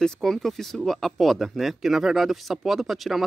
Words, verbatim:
como que eu fiz a poda, né? Porque na verdade eu fiz a poda para tirar